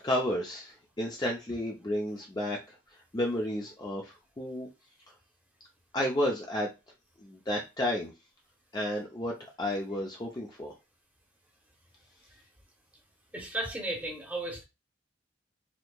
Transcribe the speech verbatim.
covers instantly brings back memories of who I was at that time and what I was hoping for. It's fascinating how a